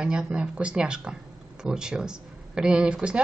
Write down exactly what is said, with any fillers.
Понятная вкусняшка получилась. Вернее, не вкусняшка.